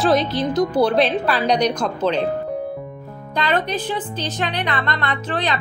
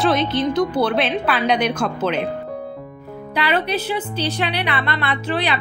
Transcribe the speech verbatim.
মাত্রই কিন্তু পড়বেন পান্ডাদের খপ্পরে। তারকেশ্বর স্টেশনে নামা মাত্রই